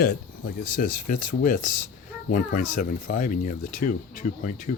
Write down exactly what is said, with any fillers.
Like it says, fits widths one point seven five, and you have the two, two point two